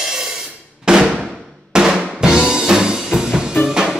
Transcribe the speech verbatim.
(no speech)